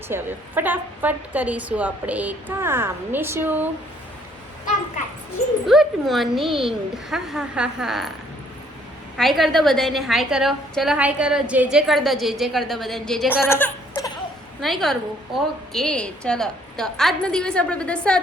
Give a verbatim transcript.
છે હવે ફટાફટ કરીશું આપણે કામ. Nishu good morning. હા હા હા હા હાય કર દો બધાને. હાય કરો, ચલો હાય કરો. જે જે કરી દો, જે જે કરી દો બધાને. જે જે કરો નહીં કરવું. ઓકે ચલો, તો આજનો દિવસ આપણે બધા સાથે